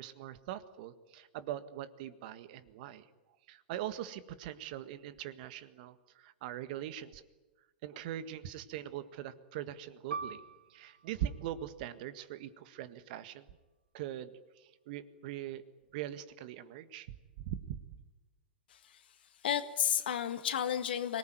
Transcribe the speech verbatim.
more thoughtful about what they buy and why. I also see potential in international uh, regulations encouraging sustainable product production globally. Do you think global standards for eco-friendly fashion could re- re- realistically emerge? It's um, challenging but